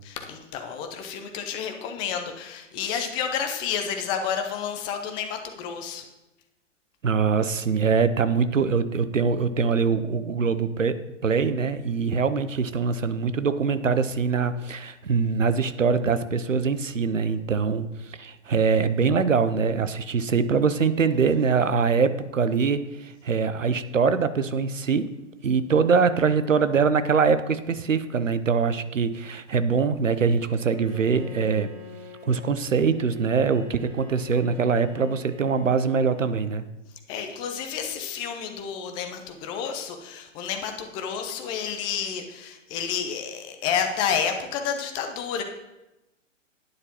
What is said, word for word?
Então, outro filme que eu te recomendo. E as biografias, eles agora vão lançar o do Ney Matogrosso. Ah, sim, é, tá muito. Eu, eu tenho, eu tenho ali o, o, o Globoplay, Play, né? E realmente eles estão lançando muito documentário assim na, nas histórias das pessoas em si, né? Então é bem legal, né? Assistir isso aí para você entender, né? A época ali, é, a história da pessoa em si e toda a trajetória dela naquela época específica, né? Então eu acho que é bom, né? Que a gente consegue ver. É, os conceitos, né? O que que aconteceu naquela época para você ter uma base melhor também, né? É, inclusive esse filme do Ney Matogrosso, o Ney Matogrosso, ele, ele é da época da ditadura.